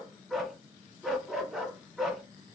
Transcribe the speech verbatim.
(no speech)